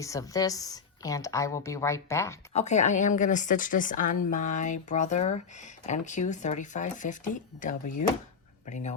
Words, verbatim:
piece of this, and I will be right back. Okay, I am gonna stitch this on my Brother M Q thirty-five fifty W. Everybody knows